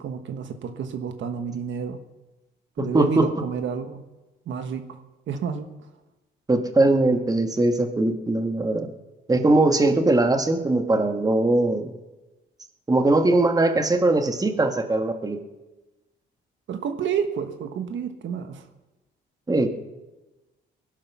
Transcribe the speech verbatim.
como que no sé por qué estoy botando mi dinero. Debido comer algo más rico. Es más rico. Totalmente, esa, esa película, la verdad. Es como, siento que la hacen como para no, como que no tienen más nada que hacer, pero necesitan sacar una película. Por cumplir, pues, por cumplir, ¿qué más? Sí.